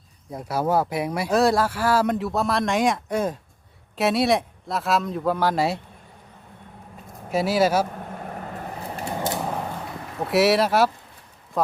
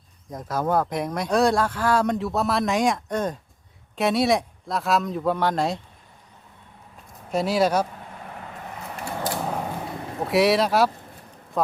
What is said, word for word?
อยากถามว่าแพงไหมเออราคามันอยู่ประมาณไหนอ่ะเออแค่นี้แหละราคามันอยู่ประมาณไหนแค่นี้แหละครับโอเคนะครับ